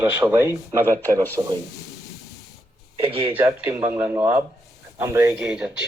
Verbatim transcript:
আমরা সবাই নাগাদ রাসূল হই। এগিয়ে যাক টিম বাংলা নওয়াব, আমরা এগিয়ে যাচ্ছি।